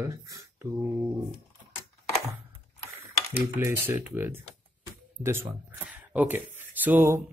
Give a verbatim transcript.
to replace it with this one. Okay, so